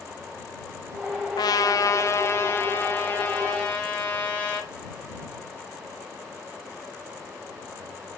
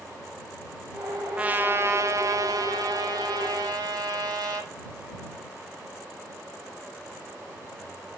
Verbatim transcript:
(no speech)